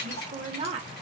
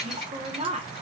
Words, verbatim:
useful or not.